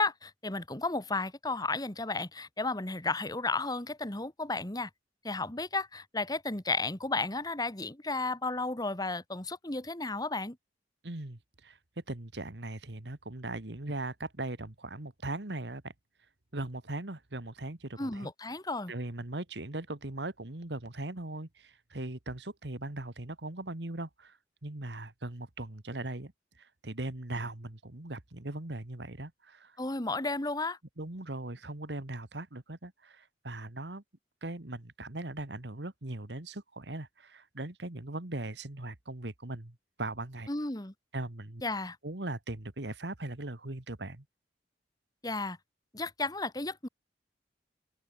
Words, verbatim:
á, thì mình cũng có một vài cái câu hỏi dành cho bạn để mà mình h rõ hiểu rõ hơn cái tình huống của bạn nha. Thì hổng biết á là cái tình trạng của bạn á nó đã diễn ra bao lâu rồi và tần suất như thế nào á bạn? Ừm, cái tình trạng này thì nó cũng đã diễn ra cách đây tầm khoảng một tháng này rồi đó bạn, gần một tháng thôi, gần một tháng, chưa được một Ừm, tháng. một tháng rồi. Tại vì mình mới chuyển đến công ty mới cũng gần một tháng thôi, thì tần suất thì ban đầu thì nó cũng hông có bao nhiêu đâu, nhưng mà gần một tuần trở lại đây á, thì đêm nào mình cũng gặp những cái vấn đề như vậy đó. Ôi, mỗi đêm luôn á? Đúng rồi, không có đêm nào thoát được hết á. Và nó cái mình cảm thấy là nó đang ảnh hưởng rất nhiều đến sức khỏe nè, đến cái những cái vấn đề sinh hoạt công việc của mình vào ban ngày, Ừm, nên mà mình chà. muốn là tìm được cái giải pháp hay là cái lời khuyên từ bạn. Chà, chắc chắn là cái giấc ng